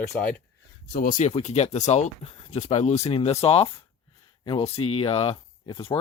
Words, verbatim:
other side. So we'll see if we can get this out just by loosening this off, and we'll see uh, if it's working.